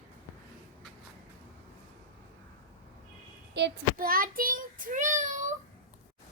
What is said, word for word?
It's budding through.